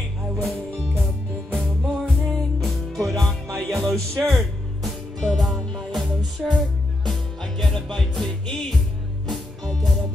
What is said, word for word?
I wake up in the morning, put on my yellow shirt, put on my yellow shirt. I get a bite to eat.